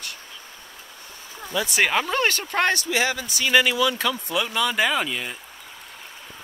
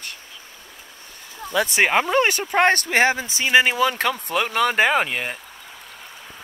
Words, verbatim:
Let's see. I'm really surprised we haven't seen anyone come floating on down yet.